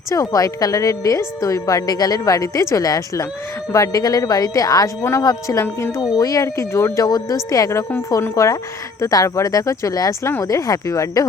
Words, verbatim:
White কালারের dress. তো ওই বার্থডে গার্লের বাড়িতে চলে আসলাম। বার্থডে গার্লের বাড়িতে আসবো না ভাবছিলাম, কিন্তু ওই আর কি জোর জবরদস্তি একরকম ফোন করা। তো তারপরে দেখো চলে আসলাম ওদের হ্যাপি বার্থডে